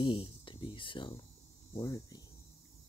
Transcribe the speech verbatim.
me to be so worthy.